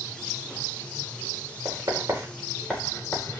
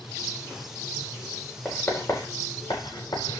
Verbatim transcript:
(no speech)